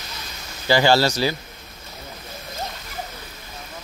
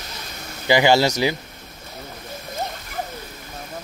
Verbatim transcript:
क्या ख्याल है सलीम?